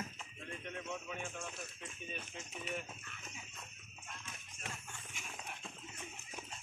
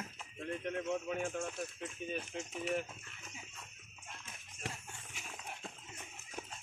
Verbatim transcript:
चलिए चलिए बहुत बढ़िया, थोड़ा सा स्पीड कीजिए स्पीड कीजिए।